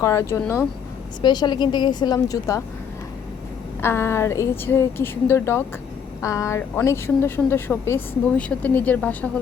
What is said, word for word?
করার জন্য স্পেশালি কিনতে গেছিলাম জুতা। আর এই হচ্ছে কি সুন্দর ডগ আর অনেক সুন্দর সুন্দর শোপিস। ভবিষ্যতে নিজের বাসা